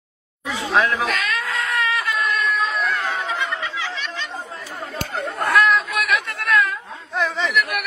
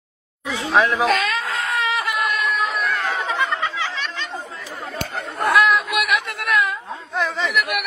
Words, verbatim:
Ay, lemang. Ah, buat kata sana. Ayo, ayo.